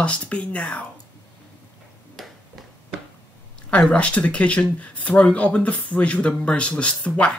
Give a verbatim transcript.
Must be now. I rushed to the kitchen, throwing open the fridge with a merciless thwack.